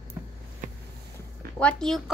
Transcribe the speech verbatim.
What you